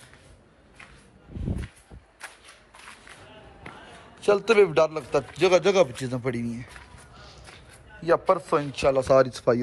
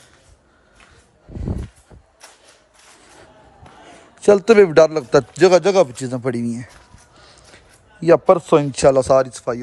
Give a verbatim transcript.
चलते हुए भी डर लगता है, जगह जगह पर चीज़ें पड़ी हुई हैं। या परसों इंशाल्लाह सारी सफाई